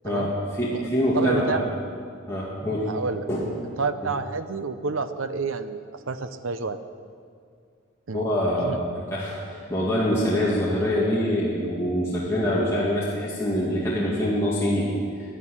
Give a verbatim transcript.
اه، في في الطابع مجتمع. بتاعه اه قول. هقول لك، الطابع بتاعه هادي وكله افكار ايه يعني، افكار فلسفيه شويه. مم. هو انت موضوع المثاليه الظاهريه دي ومذاكرينها، مش عارف، الناس تحس ان اللي كاتب الفيلم ده صيني.